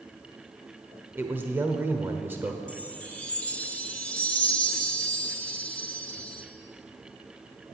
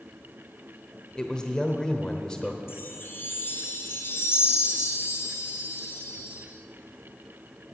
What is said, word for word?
It was the young green one who spoke.